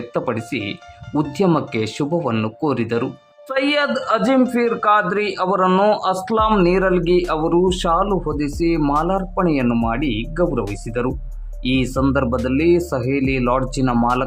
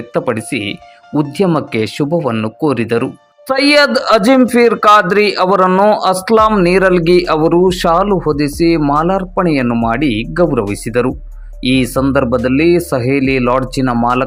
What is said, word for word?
ವ್ಯಕ್ತಪಡಿಸಿ ಉದ್ಯಮಕ್ಕೆ ಶುಭವನ್ನು ಕೋರಿದರು. ಸೈಯದ್ ಅಜಿಂಫೀರ್ ಖಾದ್ರಿ ಅವರನ್ನು ಅಸ್ಲಾಂ ನೀರಲ್ಗಿ ಅವರು ಶಾಲು ಹೊದಿಸಿ ಮಾಲಾರ್ಪಣೆಯನ್ನು ಮಾಡಿ ಗೌರವಿಸಿದರು. ಈ ಸಂದರ್ಭದಲ್ಲಿ ಸಹೇಲಿ ಲಾಡ್ಜಿನ ಮಾಲಕ